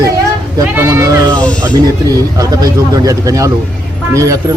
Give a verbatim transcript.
त्याचप्रमाणे अभिनेत्री अलकाताई जोगदंड या ठिकाणी आलो. मी यात्रेला